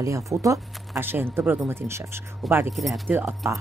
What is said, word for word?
عليها فوطه عشان تبرد وما تنشفش، وبعد كده هبتدي اقطعها.